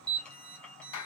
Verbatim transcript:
(no speech)